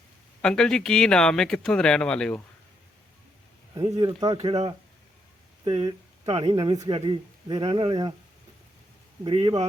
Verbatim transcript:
Uncle ਜੀ ਕੀ ਨਾਮ ਹੈ, ਕਿੱਥੋਂ ਦੇ ਰਹਿਣ ਵਾਲੇ ਹੋ? ਅਸੀਂ ਜੀ ਰਤਾ ਖੇੜਾ ਤੇ ਢਾਣੀ ਨਵੀਂ ਸੁਸਾਇਟੀ ਦੇ ਰਹਿਣ ਵਾਲੇ ਹਾਂ। ਗਰੀਬ